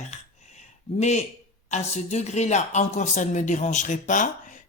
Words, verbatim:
Mais à ce degré-là, encore ça ne me dérangerait pas